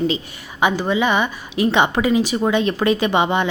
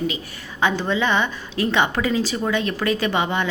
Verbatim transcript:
అందువల్ల ఇంకా అప్పటి నుంచి కూడా ఎప్పుడైతే బాబా